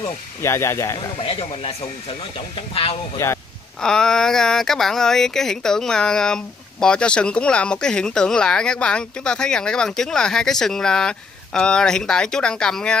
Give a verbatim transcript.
luôn. Dạ dạ dạ. Nó, nó bẻ cho mình là sừng sừng nó chống chống phao luôn. Dạ. À, các bạn ơi, cái hiện tượng mà bò cho sừng cũng là một cái hiện tượng lạ nha các bạn. Chúng ta thấy rằng là cái bằng chứng là hai cái sừng là uh, hiện tại chú đang cầm nha.